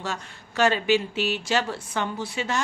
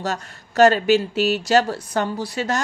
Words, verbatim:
कर बिनती जब शंभु सिद्धार्थ